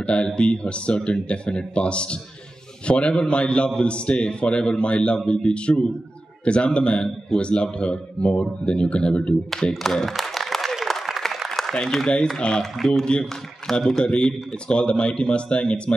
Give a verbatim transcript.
but I'll be her certain definite past. Forever my love will stay, forever my love will be true, because I'm the man who has loved her more than you can ever do. Take care. Thank you guys. Uh, do give my book a read. It's called The Mighty Mustang. It's my